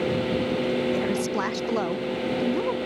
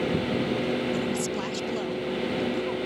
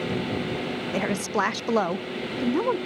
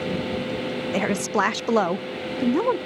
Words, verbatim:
They heard a splash below, but no one